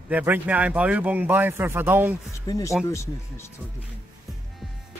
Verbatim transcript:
Der bringt mir ein paar Übungen bei für Verdauung. Spinne stößt mich nicht, sollte